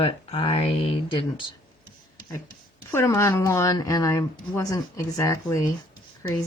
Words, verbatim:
but I didn't. I put them on one and I wasn't exactly crazy